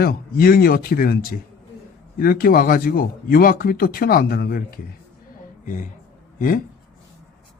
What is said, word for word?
이응이 어떻게 되는지 이렇게 와가지고 요만큼이 또 튀어나온다는 거예요. 이렇게 예, 예?